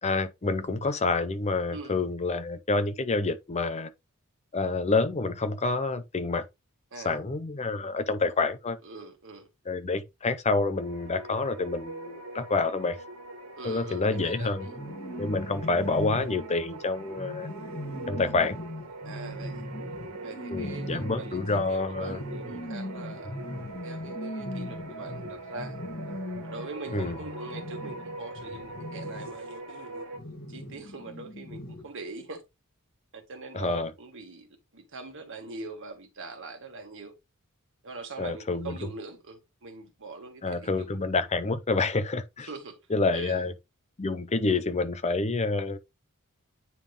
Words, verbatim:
À, mình cũng có xài nhưng mà Ừm, thường là cho những cái giao dịch mà, ờ, lớn mà mình không có tiền mặt à, sẵn, ơ, ở trong tài khoản thôi, ừm, ừm, rồi để tháng sau rồi mình đã có rồi thì mình đắp vào thôi bạn. Lúc đó ừm, thì nó ừm, mình dễ hiểu rồi, hơn, ừm. để mình không phải bỏ quá nhiều tiền trong, ơ, trong tài khoản, À, vậy vậy thì ừm, cái giảm bớt quản lý rủi chi tiêu ro. của bạn cũng khá là theo cái cái cái kỷ luật của bạn đặt ra. Đối với mình mình Ừm, cũng ngày trước mình cũng có sử dụng cái thẻ này mà nhiều khi mình chi tiêu mà đôi khi mình cũng không để ý à, cho nên bị ờ, cũng bị bị thâm rất là nhiều và bị trả lại rất là nhiều. Do đó sau này ờ, mình cũng thường mình không cũng dùng nữa, ừm, mình bỏ luôn cái thẻ ờ, tín thường dụng. tụi mình đặt hạn mức á bạn, với lại, ờ, À, dùng cái gì thì mình phải, ơ